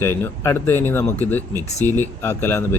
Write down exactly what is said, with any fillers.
കഴിഞ്ഞു. അടുത്ത ഇനി നമുക്കിത് മിക്സിയിൽ ആക്കലാന്ന്